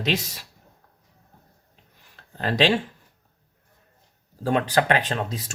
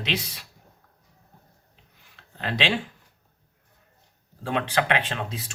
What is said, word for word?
this, and then the subtraction of these two.